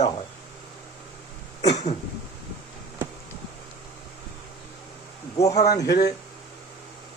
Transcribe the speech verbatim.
হয়। গোহারান হেরে